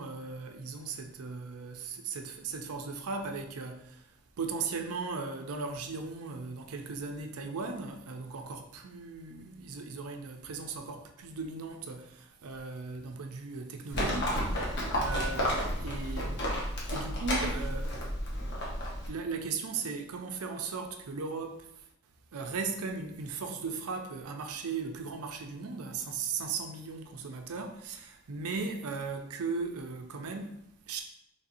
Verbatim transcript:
euh, ils ont cette, euh, cette, cette force de frappe avec euh, potentiellement euh, dans leur giron euh, dans quelques années Taïwan, euh, donc encore plus, ils, ils auraient une présence encore plus dominante euh, d'un point de vue technologique. Euh, et, et du coup, euh, la, la question c'est comment faire en sorte que l'Europe reste quand même une, une force de frappe, un marché, le plus grand marché du monde, cinq cents millions de consommateurs, mais euh, que euh, quand même